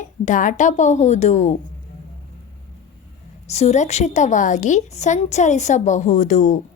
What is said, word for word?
ದಾಟಬಹುದು, ಸುರಕ್ಷಿತವಾಗಿ ಸಂಚರಿಸಬಹುದು.